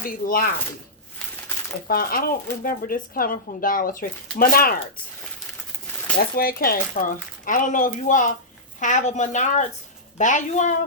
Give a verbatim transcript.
Lobby. If I, I don't remember this coming from Dollar Tree. Menards. That's where it came from. I don't know if you all have a Menards by you all.